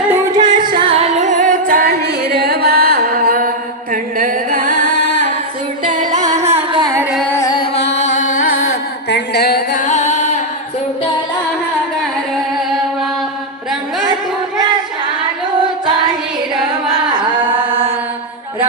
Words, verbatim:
तुझ्या शालूचा हिरवा थंडगार सुटला हा गारवा, थंडगार सुटला हा गारवा, रंग तुझ्या शालूचा हिरवा